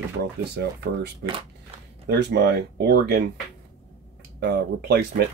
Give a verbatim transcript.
should have brought this out first, but there's my Oregon uh, replacement